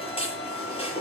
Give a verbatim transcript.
(no speech)